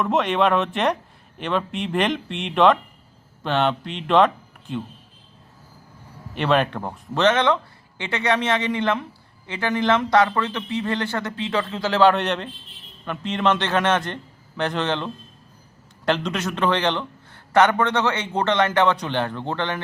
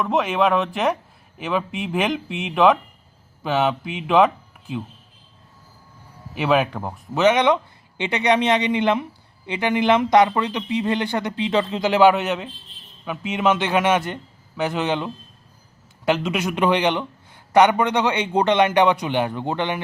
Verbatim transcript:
করব এবার হচ্ছে এবার পি ভেল P dot P dot Q, এবার একটা বক্স বোঝা গেল। এটাকে আমি আগে নিলাম, এটা নিলাম, তারপরেই তো পি ভেলের সাথে পি ডট কিউ তাহলে বার হয়ে যাবে, কারণ পির মান তো এখানে আছে, ব্যাস হয়ে গেল, তাহলে দুটো সূত্র হয়ে গেল। তারপরে দেখো এই গোটা লাইনটা আবার চলে আসবে, গোটা লাইন